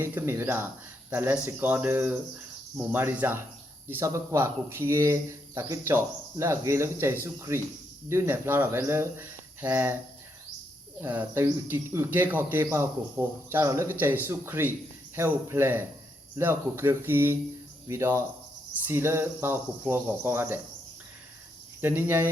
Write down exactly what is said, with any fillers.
cái mình đã ta lấy sự có được mù mariza đi sau bất quả cuộc khi ta cái chọn là ghê là cái chạy súc khỉ đứa này lao là vậy là hè từ từ cái kho cái bao của cô cha là cái chạy súc khỉ heo play là cuộc lừa khi vì đó xí là bao của cô có con đẹp cho nên